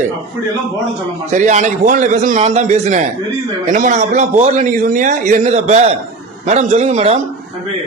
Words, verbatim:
சரி, அன்னைக்கு போன்ல பேசல நான் தான் பேசினேன். என்னமோ நாங்க அப்படிலாம் போர்ல நீங்க சொன்னீங்க, இது என்ன தப்ப மேடம்? சொல்லுங்க மேடம்.